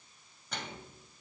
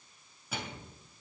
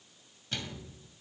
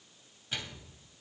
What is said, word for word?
(no speech)